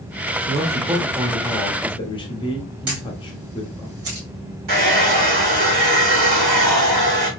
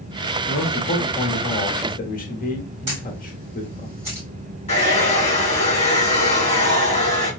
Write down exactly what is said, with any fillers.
The most important point of all is that we should be in touch with God.